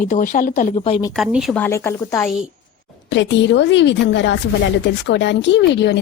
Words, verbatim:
మీ దోషాలు తొలగిపోయి మీకు అన్ని శుభాలే కలుగుతాయి. ప్రతిరోజు ఈ విధంగా రాశి ఫలాలు తెలుసుకోవడానికి వీడియోని